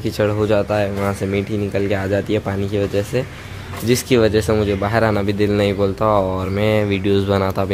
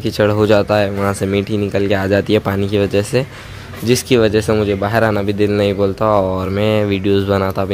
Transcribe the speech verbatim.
कीचड़ हो जाता है, वहाँ से मीठी निकल के आ जाती है पानी की वजह से, जिसकी वजह से मुझे बाहर आना भी दिल नहीं बोलता और मैं वीडियोस बनाता भी